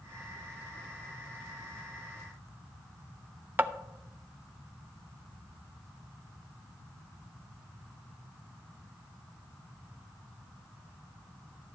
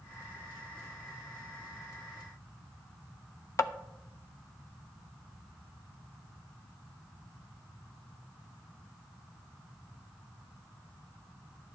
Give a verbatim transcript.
(no speech)